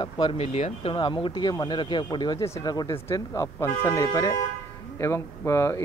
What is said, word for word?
पर मिलियन तेणु आमको टे मन रखा पड़ो जे गोटे स्ट्रेंथ ऑफ कंसर्न हो पारे।